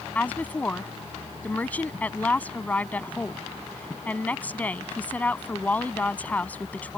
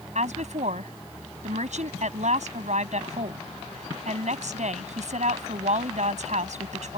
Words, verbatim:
As before, the merchant at last arrived at Hull, and next day he set out for Wali Dad's house with the